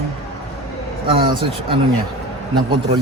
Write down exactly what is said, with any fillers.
uh, switch ano niya ng control